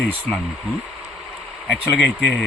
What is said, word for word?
ఇస్తున్నాను మీకు యాక్చువల్గా అయితే